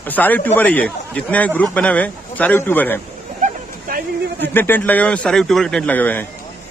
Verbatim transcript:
सारे यूट्यूबर है, ये जितने ग्रुप बने हुए सारे यूट्यूबर हैं, जितने टेंट लगे हुए हैं सारे यूट्यूबर के टेंट लगे हुए हैं।